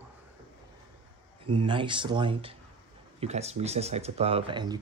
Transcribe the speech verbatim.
Nice light. You've got some recessed lights above, and you